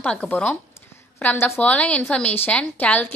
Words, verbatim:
பார்க்க போறோம். From the following information, calculate